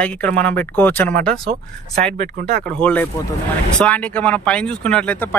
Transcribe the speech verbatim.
ఇక్కడ మనం పెట్టుకోవచ్చు అనమాట. సో సైడ్ పెట్టుకుంటే అక్కడ హోల్డ్ అయిపోతుంది మనకి. సో అండ్ ఇక్కడ మనం పైన చూసుకున్నట్లయితే